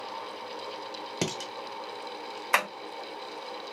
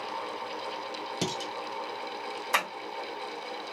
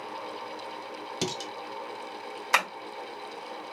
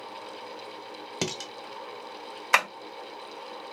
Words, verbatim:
(no speech)